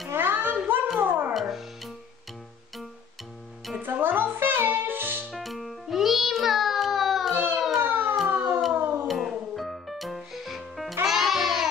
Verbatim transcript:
And one more. It's a little fish. Nemo. Nemo.